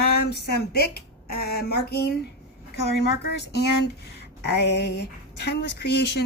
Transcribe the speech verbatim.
Um, some Bic uh, marking, coloring markers, and a Timeless Creation